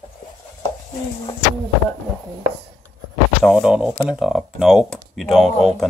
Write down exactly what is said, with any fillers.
Don't, don't open it up. Nope, you don't oh. open